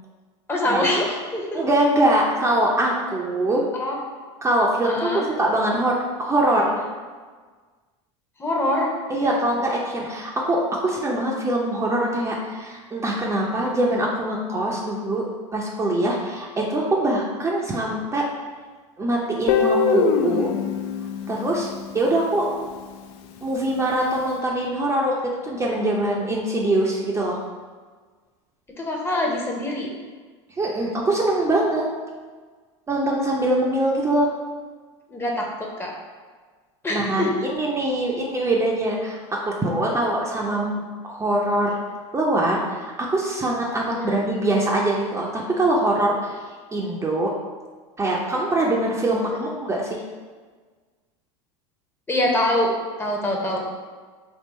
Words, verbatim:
Oh sama. Enggak, enggak. Kalau aku, Oh. kalau filmku aku Heeh. suka banget hor- horor. Horor? Iya, kalau nggak action. Aku aku seneng banget film horor kayak entah kenapa zaman aku ngekos dulu pas kuliah, itu aku bahkan sampai matiin lampuku. Terus ya udah aku movie maraton nontonin horor waktu itu tuh zaman-zaman Insidious gitu loh. Itu kakak lagi sendiri? Mm-mm, aku seneng banget nonton sambil ngemil gitu loh. Nggak takut kak? Nah, ini nih, ini bedanya. Aku tuh kalau sama horor luar, aku sangat amat berani biasa aja gitu loh. Tapi kalau horor Indo, kayak kamu pernah dengar film Makmum nggak sih? Iya tahu, tahu tahu tahu.